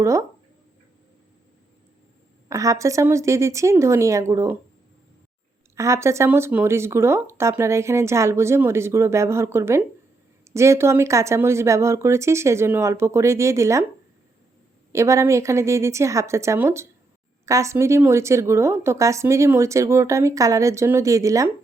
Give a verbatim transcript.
গুঁড়ো, হাফ চা চামচ দিয়ে দিচ্ছি ধনিয়া গুঁড়ো, হাফ চা চামচ মরিচ গুঁড়ো। তো আপনারা এখানে ঝাল বুঝে মরিচ গুঁড়ো ব্যবহার করবেন। যেহেতু আমি কাঁচা মরিচ ব্যবহার করেছি সেজন্য অল্প করে দিয়ে দিলাম। এবার আমি এখানে দিয়ে দিচ্ছি হাফ চা চামচ কাশ্মীরি মরিচের গুঁড়ো। তো কাশ্মীরি মরিচের গুঁড়োটা আমি কালারের জন্য দিয়ে দিলাম।